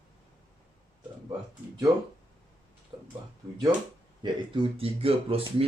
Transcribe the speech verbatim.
tambah tujuh tambah tujuh iaitu tiga puluh sembilan